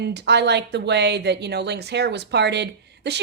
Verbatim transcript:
And I like the way that, you know, Link's hair was parted.